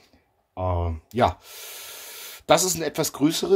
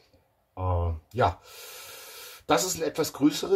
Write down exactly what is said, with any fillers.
Äh, ja, das ist ein etwas größeres.